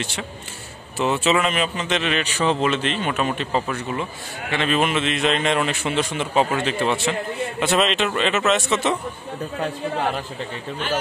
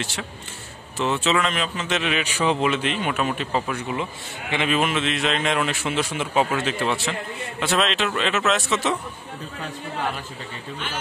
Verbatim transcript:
ইচ্ছা। তো চলুন আমি আপনাদের রেট সহ বলে দিই মোটামুটি পাপোশগুলো। এখানে বিভিন্ন ডিজাইনের অনেক সুন্দর সুন্দর পাপোশ দেখতে পাচ্ছেন। আচ্ছা ভাই, এটার এটার প্রাইস কত?